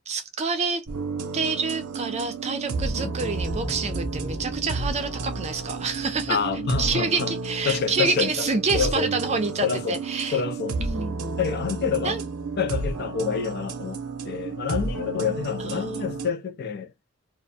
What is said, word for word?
疲れてるから体力作りにボクシングってめちゃくちゃハードル高くないですか？あー、まあ、急激確かに急激にすっげえスパルタの方に行っちゃってて、それはそう。だけどある程度まあ負荷かけた方がいいのかなと思って、まあ、ランニングとかもやってたんですよ。ランニングはずっとやってて、